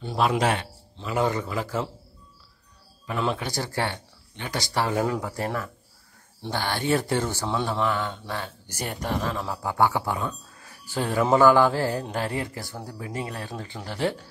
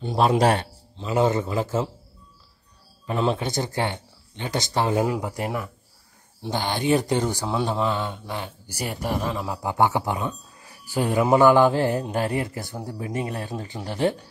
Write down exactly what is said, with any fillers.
அன்பார்ந்த மாணவர்களுக்கு வணக்கம். இப்போ நம்ம கிடச்சிருக்க லேட்டஸ்ட் தகவல் என்னென்னு பார்த்தீங்கன்னா, இந்த அரியர் தேர்வு சம்மந்தமான விஷயத்தை தான் நம்ம இப்போ பார்க்க போகிறோம். ஸோ இது ரொம்ப நாளாகவே இந்த அரியர் கேஸ் வந்து பெண்டிங்கில் இருந்துகிட்டு இருந்தது.